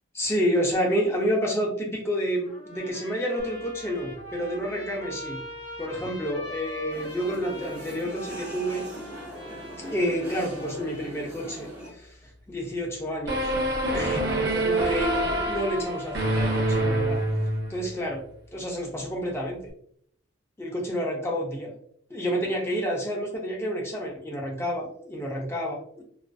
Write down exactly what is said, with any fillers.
Sí, o sea, a mí, a mí me ha pasado típico de, de que se me haya roto el coche, no, pero de no arrancarme sí. Por ejemplo, eh, yo con el ante- anterior coche que tuve, eh, claro, pues mi primer coche, dieciocho años, no le, no le echamos aceite al coche, ni nada. Entonces, claro, o sea, se nos pasó completamente. Y el coche no arrancaba un día. Y yo me tenía que ir, a ese además me tenía que ir a un examen, y no arrancaba, y no arrancaba.